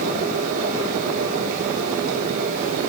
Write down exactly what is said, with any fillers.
(no speech)